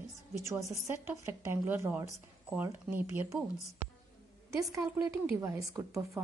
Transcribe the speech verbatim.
which was a set of rectangular rods called Napier bones. This calculating device could perform